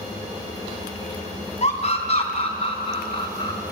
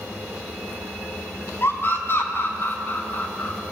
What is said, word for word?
(no speech)